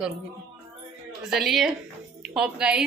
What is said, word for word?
करूँगी। तो चलिए होप गाइस